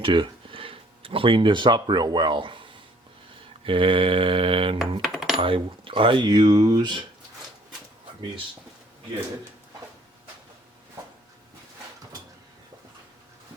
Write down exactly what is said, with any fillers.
to clean this up real well. And I, I use, let me get it.